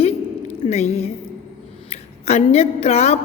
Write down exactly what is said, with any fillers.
नहीं है। अन्यत्रा